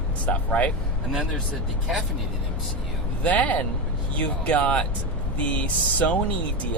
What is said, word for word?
stuff, right? And then there's the decaffeinated M C U. Then you've oh. got the Sony D